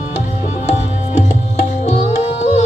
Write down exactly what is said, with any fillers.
(no speech)